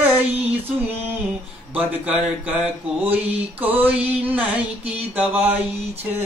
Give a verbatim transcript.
बंद कर के कोई कोई नहीं की दवाई छे।